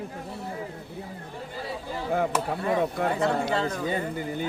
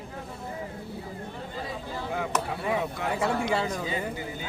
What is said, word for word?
கலந்துருக்காங்க